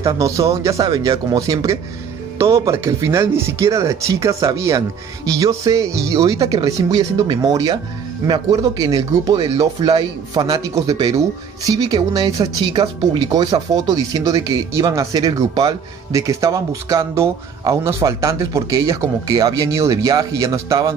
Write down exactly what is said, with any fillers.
Estas no son, ya saben, ya como siempre. Todo para que al final ni siquiera las chicas sabían. Y yo sé, y ahorita que recién voy haciendo memoria, me acuerdo que en el grupo de Love Live fanáticos de Perú, sí vi que una de esas chicas publicó esa foto diciendo de que iban a hacer el grupal, de que estaban buscando a unas faltantes porque ellas como que habían ido de viaje y ya no estaban.